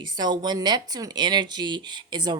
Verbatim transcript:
So when Neptune energy is